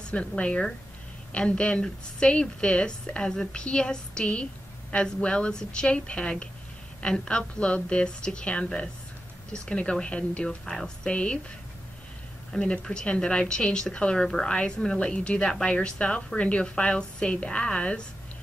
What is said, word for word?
layer, and then save this as a P S D as well as a JPEG and upload this to Canvas. I'm just going to go ahead and do a file save. I'm going to pretend that I've changed the color of her eyes. I'm going to let you do that by yourself. We're going to do a file save as,